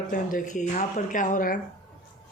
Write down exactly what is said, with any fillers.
देखिए यहाँ पर क्या हो रहा है।